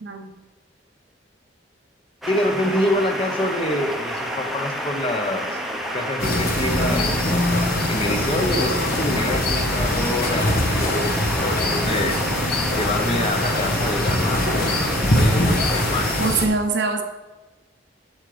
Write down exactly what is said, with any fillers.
No. Y de repente llego a la casa de mis papás por la casa de mis primas y me dice, oye, necesito llegar a esta hora de llevarme a la casa de la mamá. O sea, o sea,